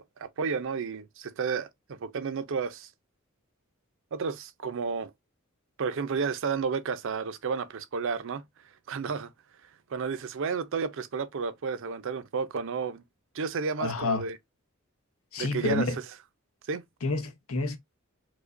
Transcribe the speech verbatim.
apoya, ¿no? Y se está enfocando en otras, otras como, por ejemplo, ya se está dando becas a los que van a preescolar, ¿no? Cuando, cuando dices, bueno, todavía preescolar, pero la puedes aguantar un poco, ¿no? Yo sería más como Ajá. de, de Sí, que ya pero eras, mira, es- ¿sí? tienes, tienes